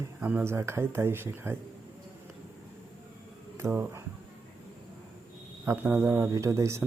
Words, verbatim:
আমরা যা খাই তাই সে খায়। তো আপনারা যারা ভিডিও দেখছেন